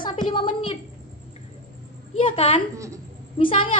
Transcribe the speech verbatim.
sampai lima menit. Iya kan? Mm-mm. Misalnya